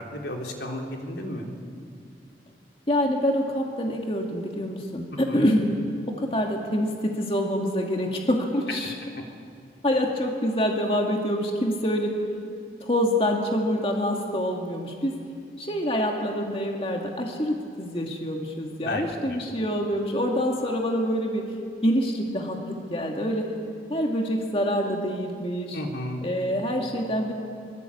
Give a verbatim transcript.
Farklı bir alışkanlık edindin mi? Yani ben o kampta ne gördüm biliyor musun? Hı hı. O kadar da temiz titiz olmamıza gerek yokmuş. Hayat çok güzel devam ediyormuş. Kimse öyle tozdan, çamurdan hasta olmuyormuş. Biz şehir hayatlarında, evlerde aşırı titiz yaşıyormuşuz ya. Hiç Belki de bir de. şey olmuyormuş. Oradan sonra bana böyle bir genişlik, rahatlık geldi. Öyle her böcek zararlı Hı değilmiş. hı. Eee, her şeyden bir